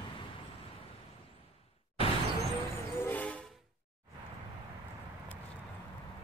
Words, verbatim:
(no speech)